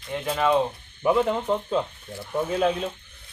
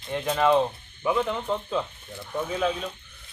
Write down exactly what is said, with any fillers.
એ જણાવો બાબા તમે પગ તો જરા પગે લાગી લો